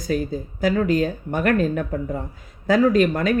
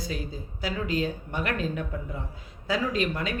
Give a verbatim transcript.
செய்து தன்னுடைய மகன் என்ன பண்ணுறான், தன்னுடைய மனைவி